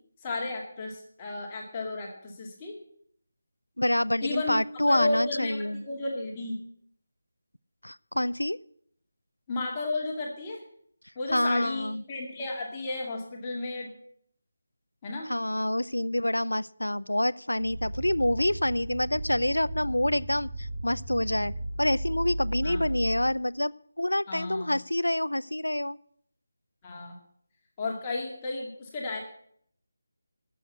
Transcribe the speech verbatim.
सारे actors actor और actresses की बराबर इवन अपना रोल करने वाली वो जो लेडी कौन सी माँ का रोल जो करती है वो जो हाँ, साड़ी पहन के आती है हॉस्पिटल में है ना। हाँ वो सीन भी बड़ा मस्त था, बहुत फनी था, पूरी मूवी फनी थी, मतलब चले जाओ अपना मूड एकदम मस्त हो जाए। और ऐसी मूवी कभी नहीं हाँ बनी है यार, मतलब पूरा टाइम तुम हाँ हंसी रहे हो हंसी रहे हो। हाँ और कई कई उसके डायरेक्ट